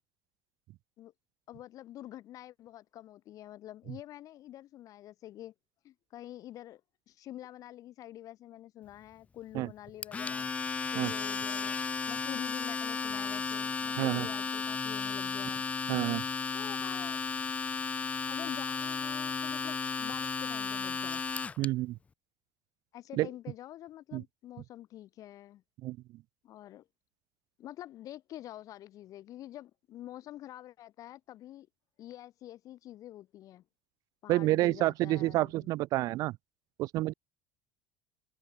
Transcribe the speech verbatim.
अब मतलब दुर्घटनाएं बहुत कम होती हैं, मतलब ये मैंने इधर सुना है, जैसे कि कहीं इधर शिमला मनाली की साइड ही वैसे मैंने सुना है, कुल्लू हाँ मनाली वगैरह, फिर ये हो गया वो मसूरी भी मैंने सुना है, वैसे हाँ मसूरी हाँ भी आजकल काफी होने लग गया है। हाँ हाँ। तो हाँ, अगर जा रहे हो तो मतलब बारिश के टाइम पे मत जाओ, हम्म हम्म। ऐसे ले- टाइम पे जाओ जब हम्म, मतलब मौसम ठीक है, हम्म, और मतलब देख के जाओ सारी चीजें, क्योंकि जब मौसम खराब रहता है तभी ये ऐसी ऐसी चीजें होती हैं, भाई पहाड़ मेरे गिर हिसाब से, जाता जिस है हिसाब से उसने मतलब। बताया है ना, उसने मुझे